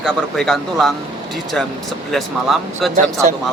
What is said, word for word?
perbaikan tulang di jam sebelas malam ke jam satu malam.